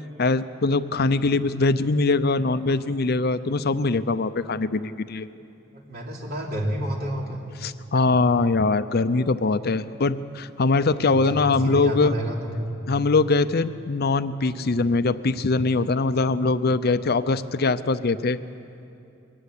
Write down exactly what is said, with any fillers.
मतलब खाने के लिए बस वेज भी मिलेगा, नॉन वेज भी मिलेगा, तुम्हें सब मिलेगा वहाँ पे खाने पीने के लिए। बट मैंने सुना है गर्मी बहुत है वहाँ पे। हाँ यार गर्मी तो बहुत है, बट हमारे साथ क्या हुआ था ना, तो हम इसीलिए लोग जाना रहेगा तुम्हें। हम लोग गए थे नॉन पीक सीजन में, जब पीक सीजन नहीं होता ना, मतलब हम लोग गए थे अगस्त के आसपास गए थे।